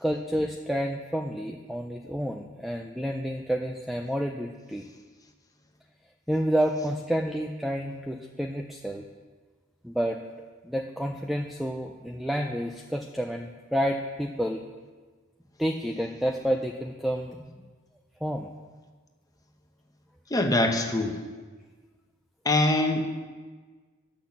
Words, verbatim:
culture stand firmly on its own and blending tradition and modernity, even without constantly trying to explain itself. But that confidence so in language, custom, and pride people take it, and that's why they can come form. Yeah, that's true. And